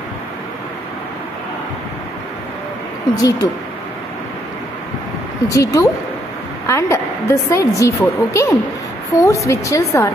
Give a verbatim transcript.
G two. G two and this side G four. Okay. Four switches are